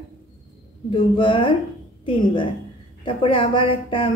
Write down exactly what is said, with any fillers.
দুবার তিনবার তারপরে আবার একটা